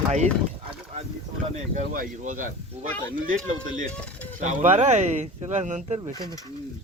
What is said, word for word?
आई नाही गरवा हिरवागार उभाच आहे लेट लावतं लेट बरं आहे त्याला नंतर भेटेल.